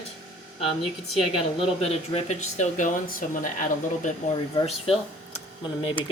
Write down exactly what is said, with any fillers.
Um, you can see I got a little bit of drippage still going, so I'm going to add a little bit more reverse fill. I'm going to maybe go